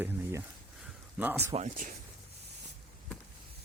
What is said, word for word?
не є на асфальті.